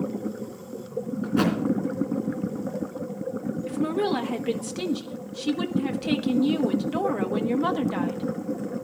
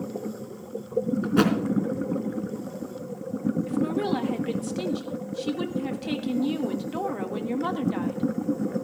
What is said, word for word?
If Marilla had been stingy, she wouldn't have taken you and Dora when your mother died.